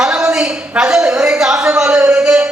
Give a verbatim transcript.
చాలా మంది ప్రజలు ఎవరైతే ఆశావాళ్ళు ఎవరైతే